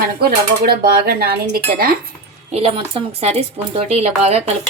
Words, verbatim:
మనకు రవ్వ కూడా బాగా నానింది కదా, ఇలా మొత్తం ఒకసారి స్పూన్ తోటి ఇలా బాగా కలుపు